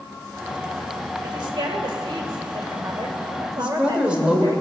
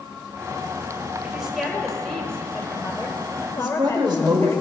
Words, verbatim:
His brother was